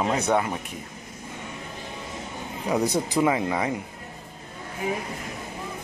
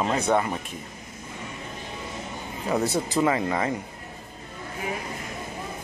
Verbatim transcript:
Mais arma aqui. Cara, this is two ninety-nine.